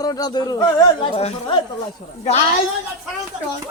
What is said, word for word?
guys